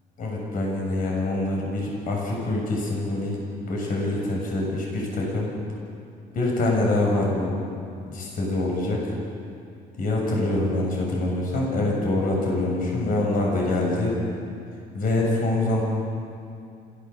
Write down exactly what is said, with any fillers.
Evet, bence de yani onlar bir Afrika ülkesini böyle başarıyla temsil etmiş bir takım. Bir tane daha var bu listede olacak diye hatırlıyorum, yanlış hatırlamıyorsam. Evet, doğru hatırlıyormuşum ve onlar da geldi. Ve son zaman